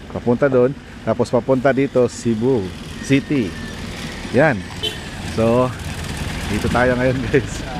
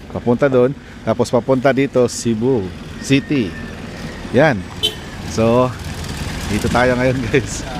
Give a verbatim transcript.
papunta doon, tapos papunta dito Cebu City. Yan. So dito tayo ngayon guys.